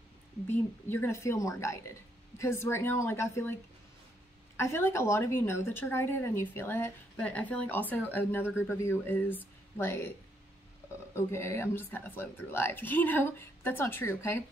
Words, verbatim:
be, you're going to feel more guided. Because right now, like, I feel like, I feel like a lot of you know that you're guided and you feel it, but I feel like also another group of you is like, okay, I'm just kind of floating through life, you know? That's not true, okay?